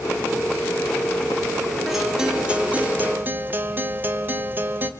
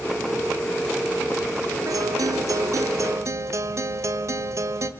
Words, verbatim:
(no speech)